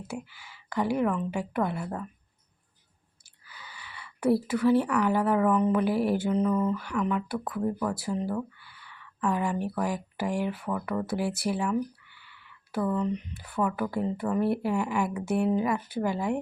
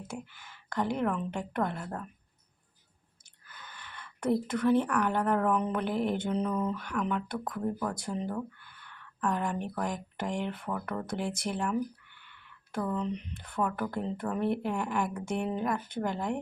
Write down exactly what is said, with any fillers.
খেতে, খালি রঙটা একটু আলাদা। তো একটুখানি আলাদা রঙ বলে এই জন্য আমার তো খুবই পছন্দ। আর আমি কয়েকটা এর ফটো তুলেছিলাম। তো ফটো কিন্তু আমি একদিন রাত্রিবেলায়